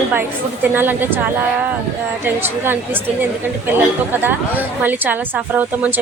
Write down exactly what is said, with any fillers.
బయట ఫుడ్ తినాలంటే చాలా టెన్షన్గా అనిపిస్తుంది. ఎందుకంటే పిల్లలతో కదా, మళ్ళీ చాలా సఫర్ అవుతామని చెప్పి